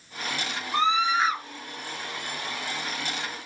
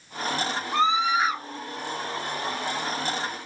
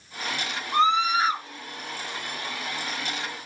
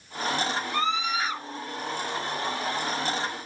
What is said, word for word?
(no speech)